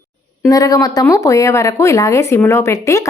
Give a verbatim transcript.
నురగ మొత్తము పోయే వరకు ఇలాగే సిమ్లో పెట్టి